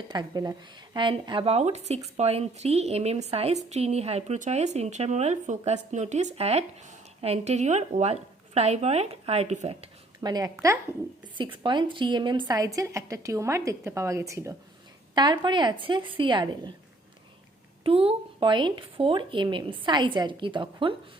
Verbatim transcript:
থাকবে না। And about six point three M M size ট্রিনি হাইপ্রোচয়েস ইন্ট্রামোরাল focused notice at anterior wall fibroid artifact, মানে একটা six point three M M সাইজের একটা tumour দেখতে পাওয়া গেছিল। তারপরে আছে CRL two point four M M size আর কি, তখন